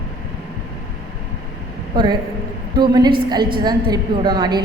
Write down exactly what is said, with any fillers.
ஒரு two minutes கழித்து தான் திருப்பி விடணும். அடி